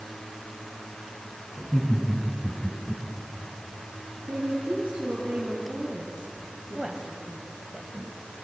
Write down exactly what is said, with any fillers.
Well,